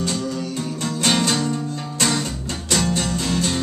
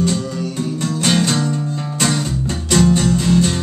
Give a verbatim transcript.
(no speech)